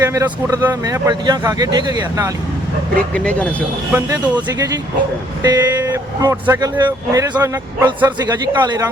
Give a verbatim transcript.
मेरा स्कूटर ਦਾ ਮੈਂ ਪਲਟੀਆਂ ਖਾ ਕੇ ਡਿੱਗ ਗਿਆ ਨਾਲ ਹੀ। ਕਰੀਬ ਕਿੰਨੇ ਜਣੇ ਸੀ? ਬੰਦੇ ਦੋ ਸੀਗੇ ਜੀ ਤੇ ਮੋਟਰਸਾਈਕਲ ਮੇਰੇ ਸਾਹ ਨਾਲ ਪਲਸਰ ਸੀਗਾ ਜੀ ਕਾਲੇ ਰੰਗ